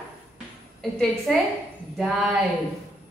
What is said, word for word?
It takes a dive.